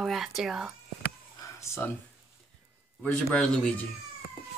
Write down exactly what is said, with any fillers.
after all. Son, where's your brother Luigi?